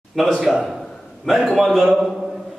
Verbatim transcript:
नमस्कार, मैं कुमार गौरव